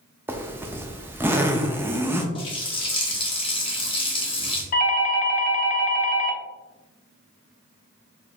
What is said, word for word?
(no speech)